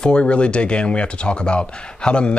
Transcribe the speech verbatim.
Before we really dig in, we have to talk about how to